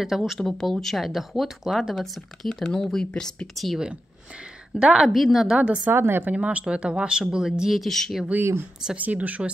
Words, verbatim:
для того, чтобы получать доход, вкладываться в какие-то новые перспективы. Да, обидно, да, досадно, я понимаю, что это ваше было детище, вы со всей душой